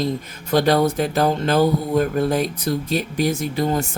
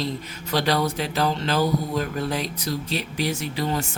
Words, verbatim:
For those that don't know who it relate to, get busy doing something.